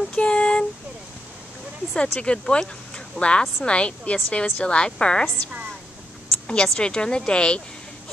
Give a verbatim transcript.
Pumpkin. He's such a good boy. Last night, yesterday was July first. Yesterday during the day,